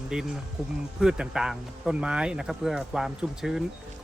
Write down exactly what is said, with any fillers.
ดินคุมพืชต่างๆต้นไม้นะครับเพื่อความชุ่มชื้น